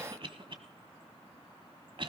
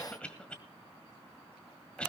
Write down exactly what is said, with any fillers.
(no speech)